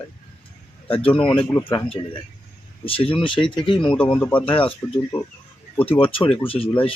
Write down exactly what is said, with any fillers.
তার জন্য অনেকগুলো প্রাণ চলে যায়। তো সেই জন্য সেই থেকেই মমতা বন্দ্যোপাধ্যায় আজ পর্যন্ত প্রতি বছর একুশে জুলাই